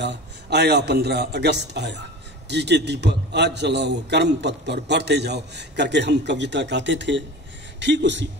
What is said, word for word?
आया पंद्रह अगस्त आया, घी के दीपक आज जलाओ, कर्म पथ पर बढ़ते जाओ करके हम कविता गाते थे। ठीक उसी